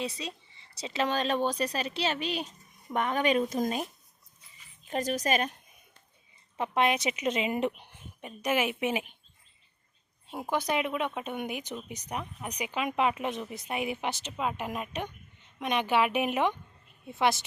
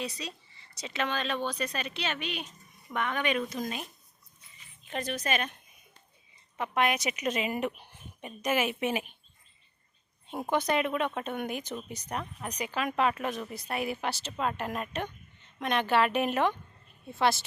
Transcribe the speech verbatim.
వేసి చెట్ల మొదల్లో పోసేసరికి అవి బాగా పెరుగుతున్నాయి. ఇక్కడ చూసారా పప్పాయ చెట్లు రెండు పెద్దగా అయిపోయినాయి. ఇంకో సైడ్ కూడా ఒకటి ఉంది, చూపిస్తా. అది సెకండ్ పార్ట్లో చూపిస్తా. ఇది ఫస్ట్ పార్ట్ అన్నట్టు మన గార్డెన్లో ఈ ఫస్ట్